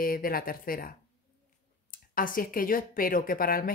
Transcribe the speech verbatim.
de la tercera. Así es que yo espero que para el mes